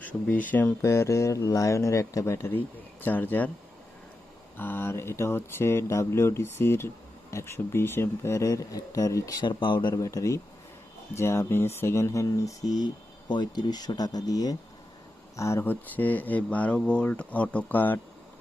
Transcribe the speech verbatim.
একশো বিশ অ্যাম্পিয়ারের লায়নের একটা ব্যাটারি চার্জার, আর এটা হচ্ছে ডাব্লিউডিসির একশো বিশ অ্যাম্পিয়ারের একটা রিক্সার পাউডার ব্যাটারি, যা আমি সেকেন্ড হ্যান্ড নিছি পঁয়ত্রিশশো টাকা দিয়ে। আর হচ্ছে এই বারো ভোল্ট অটো কাট